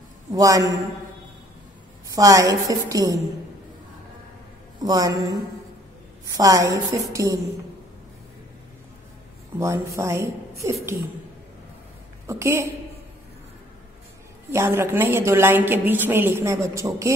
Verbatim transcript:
one, five, fifteen. one, five, fifteen. one, five, fifteen. Okay, याद रखना है ये दो लाइन के बीच में ही लिखना है बच्चों के।